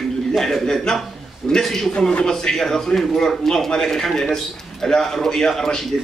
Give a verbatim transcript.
الحمد لله على بلادنا، والناس يشوفوا المنظومه الصحيه الاخرين يقولوا اللهم لك الحمد على على الرؤيه الرشيده.